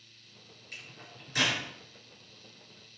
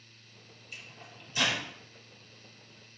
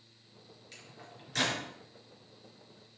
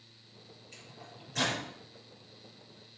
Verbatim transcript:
(no speech)